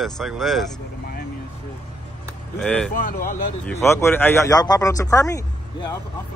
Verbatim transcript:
Say less. Go to Miami and shit. It's hey, fun though. I love this. You fuck with it? Hey, y'all popping up to the car meet? Yeah, I'm, I'm